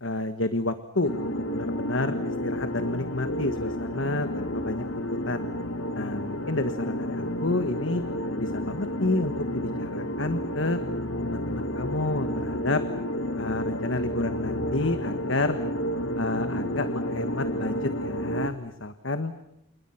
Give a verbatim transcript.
eee, jadi waktu untuk benar-benar istirahat dan menikmati suasana tanpa banyak tuntutan. Nah, mungkin dari saran dari aku ini bisa banget nih untuk dibicarakan ke teman-teman kamu terhadap, eee, rencana liburan nanti agar, eee, agak menghemat budget ya. Misalkan